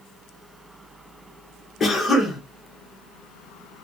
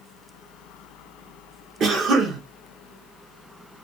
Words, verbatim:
(no speech)